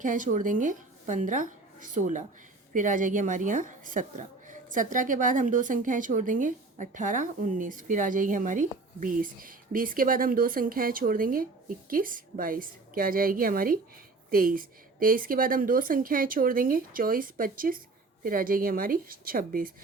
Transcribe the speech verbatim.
क्या है, छोड़ देंगे पंद्रह, सोलह, फिर आ जाएगी हमारी यहाँ सत्रह। सत्रह के बाद हम दो संख्याएं छोड़ देंगे, अट्ठारह, उन्नीस, फिर आ जाएगी हमारी बीस। बीस के बाद हम दो संख्याएं छोड़ देंगे, इक्कीस, बाईस, क्या आ जाएगी हमारी तेईस। तेईस के बाद हम दो संख्याएं छोड़ देंगे, चौबीस, पच्चीस, फिर आ जाएगी हमारी छब्बीस।